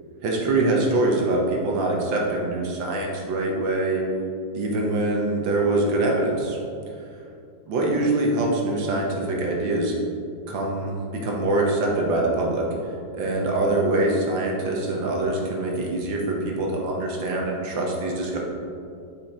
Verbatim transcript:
History has stories about people not accepting new science the right way, even when there was good evidence. What usually helps new scientific ideas come become more accepted by the public? And are there ways scientists and others can make it easier for people to understand and trust these discoveries?